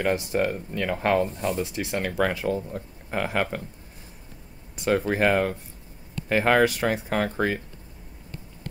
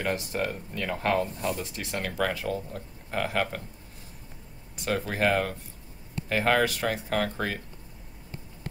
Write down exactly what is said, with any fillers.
as to, you know, how, how this descending branch will uh, happen. So if we have a higher strength concrete